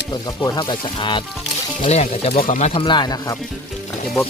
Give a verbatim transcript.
ต้นข้าวโพดเท่ากับสะอาดแมลงก็จะบ่เข้ามาทำลายนะครับจะบ่